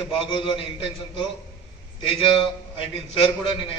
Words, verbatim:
బాగోదు అనే ఇంటెన్షన్తో Teja I mean sir కూడా నేను